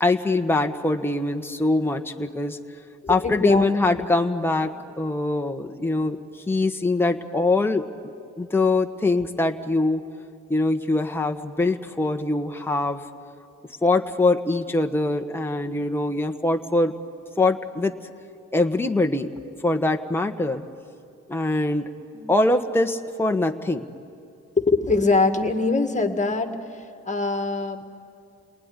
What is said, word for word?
I feel bad for Damon so much because after Damon had Exactly. come back, uh, you know, he's seeing that all the things that you, you know, you have built for, you have fought for each other, and you know, you have fought for fought with everybody for that matter, and all of this for nothing. Exactly. And even said that. Uh,